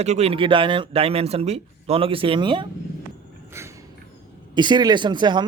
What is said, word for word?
क्योंकि इनकी डायमेंशन भी दोनों की सेम ही है। इसी रिलेशन से हम